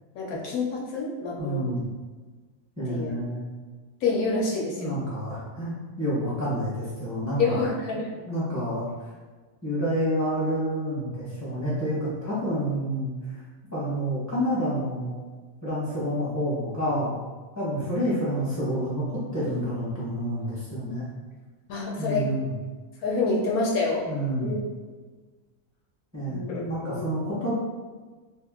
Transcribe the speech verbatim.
なんか金髪マグロっうん。えていう、っー、ていうらしいですよ。なんか、よくわかんないですけど、なんよくわか、かる。なんか、由来があるんでしょうね。というか、多分、あの、カナダのフランス語の方が、多分古いフランス語が残ってるんだろうと思うんですよね。あ、それ、うん。そういうふうに言ってましたよ。うん。うん。えーなんかそのこと